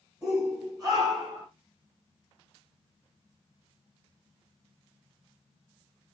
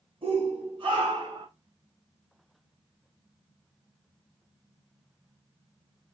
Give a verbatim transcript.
(no speech)